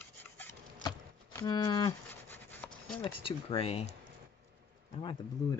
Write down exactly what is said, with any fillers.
Hmm, that looks too gray. I want the blue to